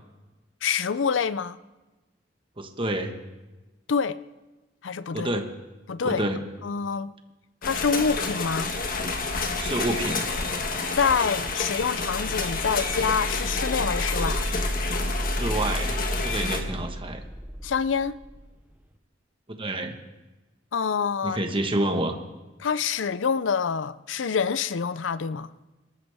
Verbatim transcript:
食物类吗？不是对，对，还是不对？不对，不对。不对，嗯，它是物品吗？是物品，在使用场景在家是室内还是室外？室外，这个应该挺好猜。香烟。不对，你可以嗯，继续问我。它使用的是人使用它，对吗？